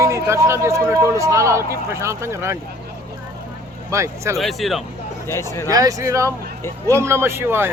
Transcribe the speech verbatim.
దర్శనం చేసుకునేటోళ్ళు స్నానాలకి ప్రశాంతంగా రండి. బాయ్. సెలవు. జై శ్రీరామ్. జై శ్రీరామ్. జై శ్రీరామ్. ఓం నమ శివాయ.